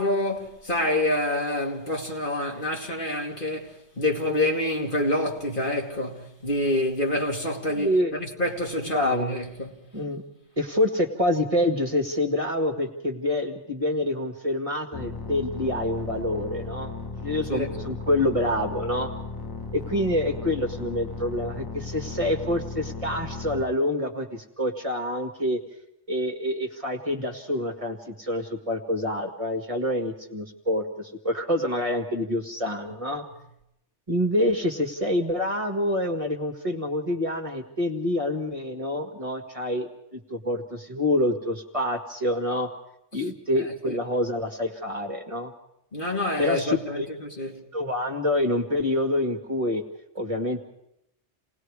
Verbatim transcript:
sai, eh, possono nascere anche dei problemi in quell'ottica, ecco, di, di avere una sorta di E- rispetto sociale, Bravo. ecco. Mm. E forse è quasi peggio se sei bravo perché vie- ti viene riconfermato che te lì hai un valore, no? Cioè, io sono Sì. quello bravo, no? E quindi è quello secondo me il problema, perché se sei forse scarso alla lunga poi ti scoccia anche e, e- e fai te da solo una transizione su qualcos'altro, eh. Dici, allora inizi uno sport su qualcosa magari anche di più sano, no? Invece, se sei bravo, è una riconferma quotidiana che te lì almeno, no, c'hai il tuo porto sicuro, il tuo spazio, no? Io- te Eh, quella sì. cosa la sai fare, no? No, no, è Però è super esattamente così. quando in un periodo in cui ovviamente